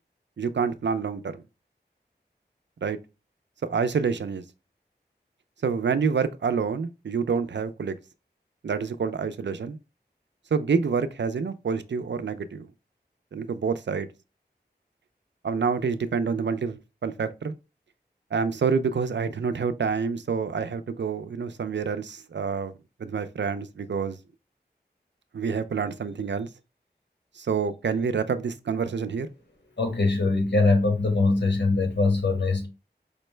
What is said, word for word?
You can't plan long term, right? So isolation is, so when you work alone you don't have colleagues, that is called isolation. So gig work has, you know positive or negative, you know, both sides. And now it is depend on the multiple factor. I'm sorry because I do not have time, so I have to go, you know somewhere else, uh, with my friends, because we have planned something else. So can we wrap up this conversation here? Okay, sure. We can wrap up the conversation. That was so nice.